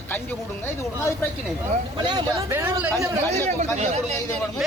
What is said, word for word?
கஞ்சி கொடுங்க இது கொடுங்க அது பிரச்சனை இல்லை.